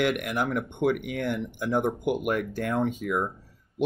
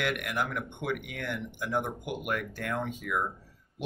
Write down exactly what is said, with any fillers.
And I'm going to put in another put leg down here.